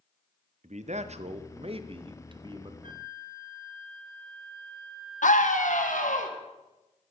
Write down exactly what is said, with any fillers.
To be natural, maybe to be